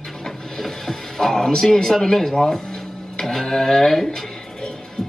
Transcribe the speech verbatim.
Uh, I'm gonna see you in seven minutes, Mom. Okay.